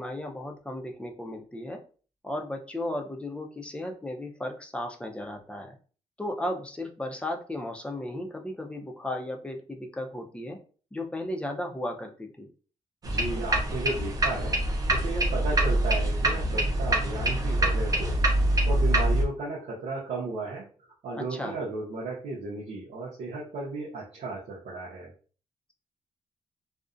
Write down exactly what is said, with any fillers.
बीमारियाँ बहुत कम देखने को मिलती है और बच्चों और बुजुर्गों की सेहत में भी फ़र्क साफ नज़र आता है। तो अब सिर्फ बरसात के मौसम में ही कभी-कभी बुखार या पेट की दिक्कत होती है, जो पहले ज़्यादा हुआ करती थी। जी, आपने जो देखा है, उससे ये पता चलता है कि ना स्वच्छता अभियान की वजह से वो बीमारियों का ना खतरा कम हुआ है और लोगों अच्छा, की ना रोज़मर्रा की ज़िंदगी और सेहत पर भी अच्छा असर पड़ा है।